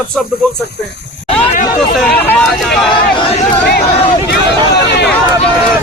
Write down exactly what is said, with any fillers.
शब्द बोल सकते हैं।